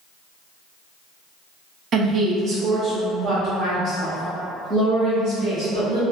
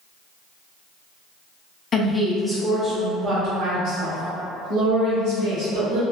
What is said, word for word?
And he, the scourged one, thought to hide himself, lowering his face but little